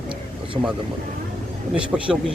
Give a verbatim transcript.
असं माझं मत आहे. निष्पक्ष